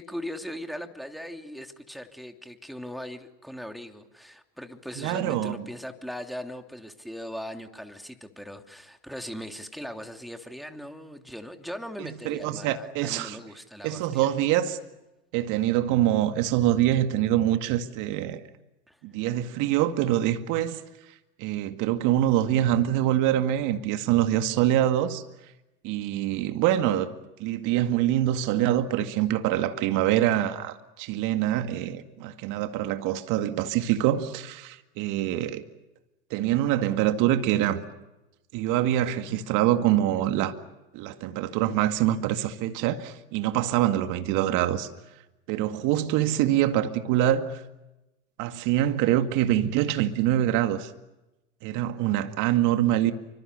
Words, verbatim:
curioso ir a la playa y escuchar que, que, que uno va a ir con abrigo, porque pues usualmente uno Claro. piensa playa, no, pues vestido de baño, calorcito, pero, pero si me dices que el agua es así de fría, no, yo no, yo no me Es frío, metería o al mar, sea, a, a mí no me es- gusta el agua esos fría. dos días he tenido como, esos dos días he tenido mucho, este, días de frío, pero después, eh, creo que uno o dos días antes de volverme, empiezan los días soleados y bueno, li- días muy lindos soleados, por ejemplo, para la primavera chilena, eh, más que nada para la costa del Pacífico, eh, tenían una temperatura que era, yo había registrado como la- las temperaturas máximas para esa fecha y no pasaban de los veintidós grados. Pero justo ese día particular hacían creo que veintiocho, veintinueve grados. Era una anormalidad.